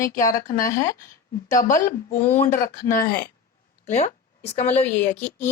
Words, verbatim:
क्या रखना है, डबल बॉन्ड रखना है। क्लियर? इसका मतलब ये है कि